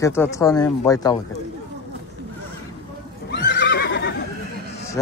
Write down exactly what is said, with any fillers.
Кетіп жатқан ең байтал екен.